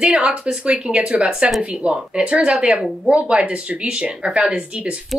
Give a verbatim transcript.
Xena octopus squid can get to about seven feet long, and it turns out they have a worldwide distribution, are found as deep as four